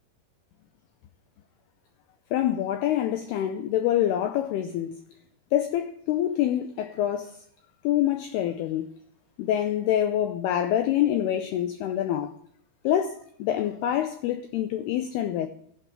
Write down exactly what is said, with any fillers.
From what I understand, there were a lot of reasons. They spread too thin across too much territory. Then there were barbarian invasions from the north. Plus, the empire split into east and west.